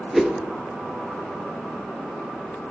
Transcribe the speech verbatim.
(no speech)